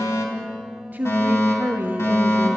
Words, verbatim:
To great hurry in